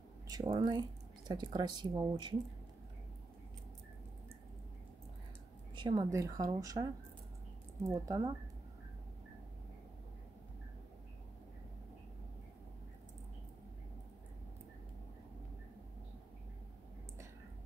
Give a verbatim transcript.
черный. Кстати, красиво очень. Вообще модель хорошая. Вот она.